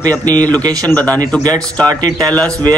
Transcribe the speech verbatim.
पे अपनी लोकेशन बतानी। तो get started, tell us where